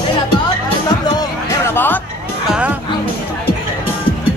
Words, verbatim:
Đây là boss, em sống luôn, em là boss. Đó.